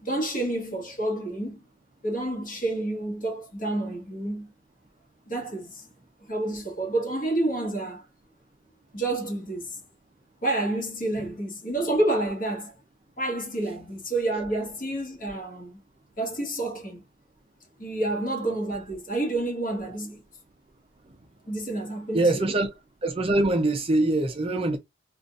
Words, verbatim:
don't shame you for struggling. They don't shame you, talk down on you. That is healthy support. But unhealthy ones are just do this. Why are you still like this? You know, some people are like that. Why are you still like this? So you are, you are still um you are still sucking. You have not gone over this. Are you the only one that this this thing has happened Yeah, to you? especially especially when they say yes, especially when they